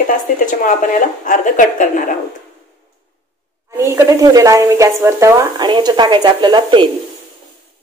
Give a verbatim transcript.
असते त्याच्यामुळे आपण याला अर्ध कट करणार आहोत. आणि इकडे ठेवलेला आहे मी गॅसवर तवा आणि ह्याच्यात टाकायचं आपल्याला तेल.